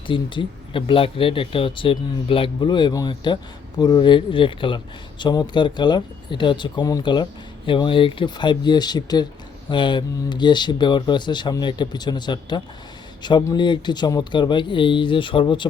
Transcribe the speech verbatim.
তিনটি, একটা black red, একটা হচ্ছে ব্ল্যাক ব্লু এবং একটা পুরো রেড রেড কালার। চমৎকার কালার, এটা হচ্ছে কমন কালার এবং এর একটি ফাইভ গিয়ার শিফটের গিয়ার শিফট ব্যবহার করা আছে, সামনে একটা পিছনে চারটা, সব মিলিয়ে একটি চমৎকার বাইক। এই যে সর্বোচ্চ